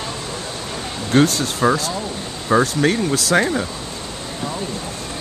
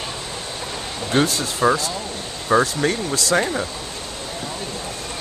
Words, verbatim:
Goose's first first meeting with Santa.